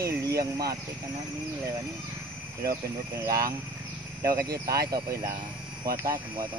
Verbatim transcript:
เลี้ยงมาติดขนาดนี้เลยวันนี้เราเป็นรถเป็นรางเราก็จะตายต่อไปละพอตายขโมย